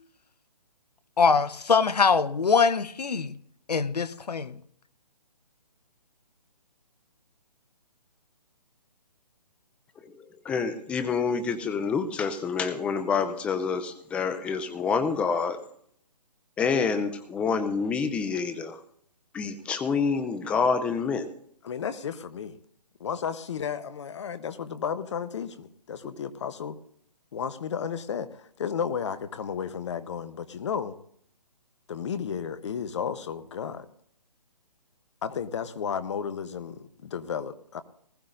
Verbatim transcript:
are somehow one he in this claim. And even when we get to the New Testament, when the Bible tells us there is one God and one mediator between God and men. I mean, that's it for me. Once I see that, I'm like, all right, that's what the Bible trying to teach me. That's what the apostle wants me to understand. There's no way I could come away from that going, but you know, the mediator is also God. I think that's why modalism developed.